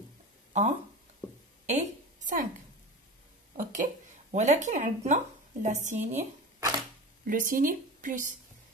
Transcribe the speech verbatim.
un et cinq. Ok, ولكن عندنا la signe le signe plus